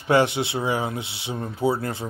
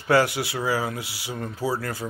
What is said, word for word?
Pass this around. This is some important information.